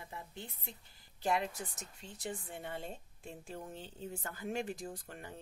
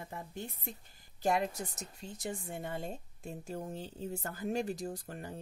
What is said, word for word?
आता basic characteristic features zenale ten te ongi iwi sang hanme videos kun nang